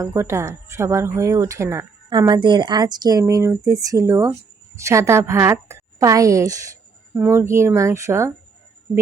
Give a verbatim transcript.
ভাগ্যটা সবার হয়ে ওঠে না। আমাদের আজকের মেনুতে ছিল সাদা ভাত, পায়েস, মুরগির মাংস,